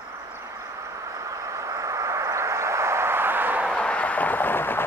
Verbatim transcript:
(no speech)